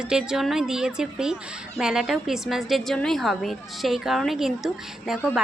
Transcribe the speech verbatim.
ডের জন্যই দিয়েছে ফ্রি, মেলাটাও ক্রিসমাস ডের জন্যই হবে, সেই কারণে কিন্তু দেখো